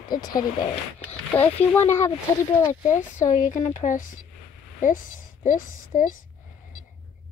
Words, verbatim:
the teddy bear. So if you want to have a teddy bear like this, so you're going to press this, this, this,